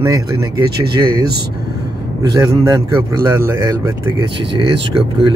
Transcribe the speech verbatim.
Nehri'ni geçeceğiz. Üzerinden köprülerle elbette geçeceğiz. Köprüyle